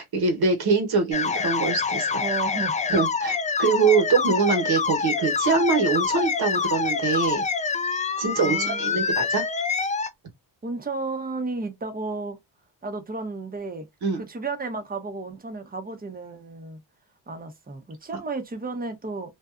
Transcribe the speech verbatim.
이게 내 개인적인 그런 걸 수도 있어요. 어. 그리고 또 궁금한 게 거기 그 치앙마이에 온천이 있다고 들었는데 진짜 온천이 있는 거 맞아? 온천이 있다고 나도 들었는데 그 응. 주변에만 가보고 온천을 가보지는 않았어. 그 아, 치앙마이 주변에 또